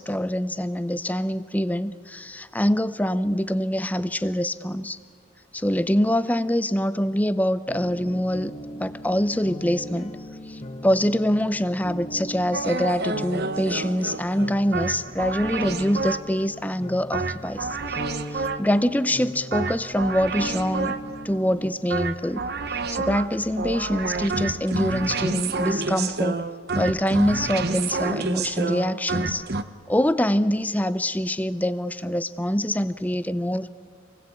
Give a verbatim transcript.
tolerance, and understanding prevent anger from becoming a habitual response. So, letting go of anger is not only about uh, removal but also replacement. Positive emotional habits such as uh, gratitude, patience, and kindness gradually reduce the space anger occupies. Gratitude shifts focus from what is wrong to what is meaningful. So, practicing patience teaches endurance during discomfort, while kindness softens uh, emotional reactions. Over time, these habits reshape the emotional responses and create a more